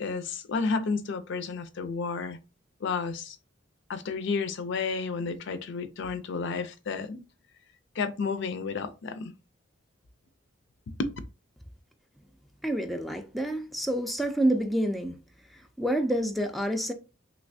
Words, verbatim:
is what happens to a person after war, loss, after years away when they try to return to a life that kept moving without them. I really like that. So start from the beginning. Where does the Odyssey